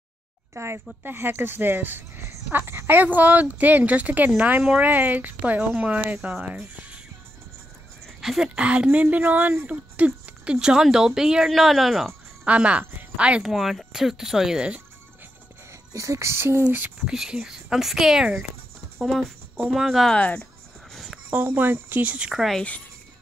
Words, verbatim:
Guys, what the heck is this? I, I have logged in just to get nine more eggs, but oh my gosh. Has an admin been on? Did, did John Doe be here? No, no, no. I'm out. I just want to, to show you this. It's like seeing spooky scares. I'm scared. Oh my, oh my God. Oh my Jesus Christ.